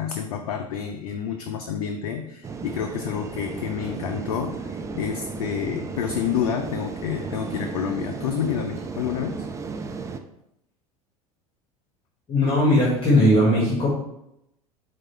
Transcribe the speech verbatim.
empaparte en mucho más ambiente, y creo que es algo que, que me encantó. Este, pero sin duda tengo que, tengo que ir a Colombia. ¿Tú has venido a México alguna vez? No, mira que no he ido a México,